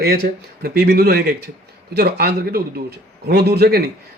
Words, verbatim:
એ છે અને પીબી નું જો અહીં કંઈક છે. તો ચલો આ અંતર કેટલું દૂર છે? ઘણું દૂર છે કે નહીં?